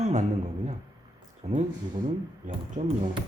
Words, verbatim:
맞는 거고요. 저는 이거는 영 점 영오.